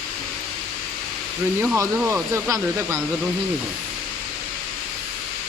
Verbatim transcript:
就是拧好之后，这个罐头再管到这中心就行。